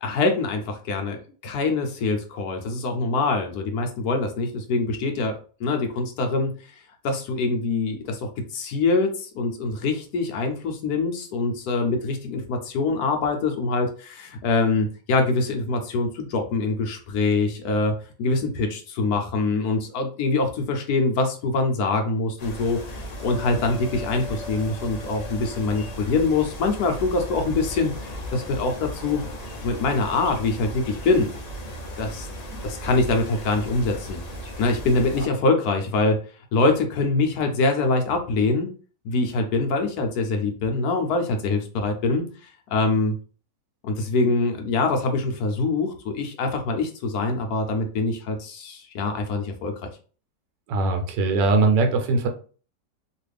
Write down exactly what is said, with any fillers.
erhalten einfach gerne keine Sales Calls. Das ist auch normal. So, die meisten wollen das nicht. Deswegen besteht ja, ne, die Kunst darin, dass du irgendwie das auch gezielt und und richtig Einfluss nimmst und, äh, mit richtigen Informationen arbeitest, um halt, ähm, ja, gewisse Informationen zu droppen im Gespräch, äh, 'n gewissen Pitch zu machen und au irgendwie auch zu verstehen, was du wann sagen musst und so und halt dann wirklich Einfluss nehmen musst und auch 'n bisschen manipulieren musst. Manchmal flunkerst du auch 'n bisschen, das gehört auch dazu. Mit meiner Art, wie ich halt wirklich bin, das das kann ich damit halt gar nicht umsetzen. Ne, ich bin damit nicht erfolgreich, weil Leute können mich halt sehr, sehr leicht ablehnen, wie ich halt bin, weil ich halt sehr, sehr lieb bin, ne, und weil ich halt sehr hilfsbereit bin. Ähm, und deswegen, ja, das habe ich schon versucht, so ich einfach mal ich zu sein, aber damit bin ich halt, ja, einfach nicht erfolgreich. Ah, okay. Ja, man merkt auf jeden Fall